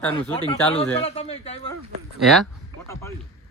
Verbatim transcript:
shooting ચાલુ છે હે